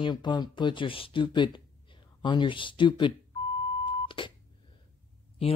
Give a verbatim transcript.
You put your stupid on your stupid